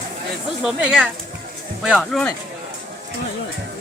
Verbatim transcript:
不是说没个，不要弄嘞，弄嘞弄嘞。